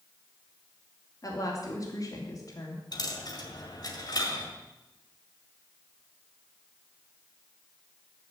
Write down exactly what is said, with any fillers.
At last it was Grushenka's turn.